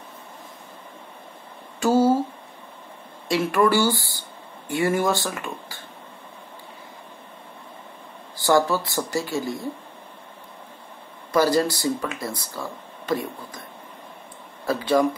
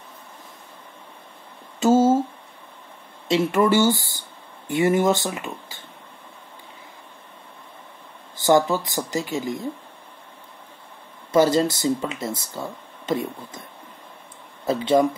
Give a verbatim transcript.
to introduce universal truth. शाश्वत सत्य के लिए प्रेजेंट सिंपल टेंस का प्रयोग होता है। एग्जाम्पल